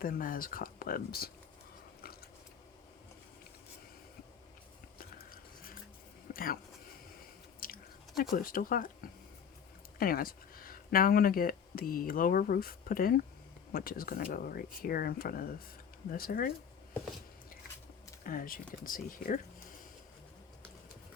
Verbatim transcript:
them as cobwebs. Ow. That glue's still hot. Anyways, now I'm going to get the lower roof put in, which is going to go right here in front of this area, as you can see here.